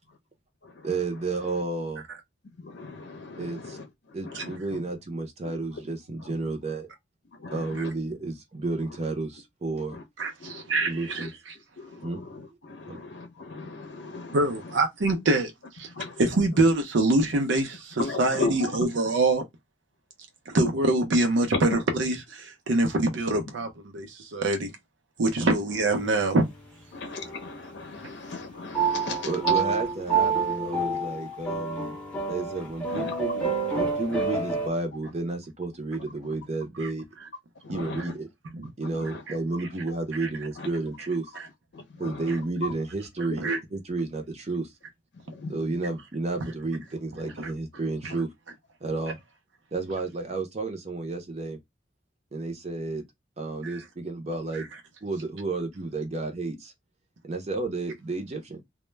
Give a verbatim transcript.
The the whole it's it's really not too much titles, just in general that uh, really is building titles for solutions. Hmm? Bro, I think that if we build a solution-based society overall, the world will be a much better place than if we build a problem-based society, which is what we have now. What, what has to happen though is like, um, like I said, when people when people read this Bible, they're not supposed to read it the way that they even read it. You know, like many people have to read it in spirit and truth, because they read it in history. History is not the truth, so you're not you're not supposed to read things like in history and truth at all. That's why it's like I was talking to someone yesterday, and they said um, they were speaking about like who are the who are the people that God hates, and I said, oh, the the Egyptian.